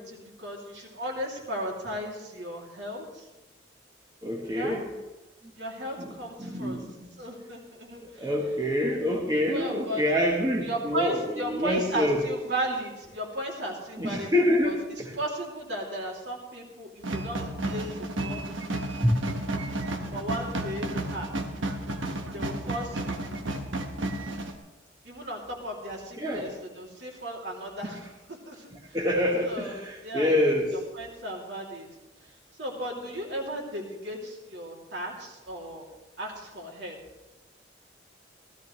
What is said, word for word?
because you should always prioritize your health. Okay. Yeah? Your health comes first. So okay, okay, well, okay, I agree. Your points, your points are still valid. Your points are still valid because it's possible that there are some people, if you don't play football for one day, ah, they will fall sick. Even on top of their sickness, yeah. They will still fall another. So, yeah, yes. Your points are valid. So, but do you ever delegate your tasks or ask for help?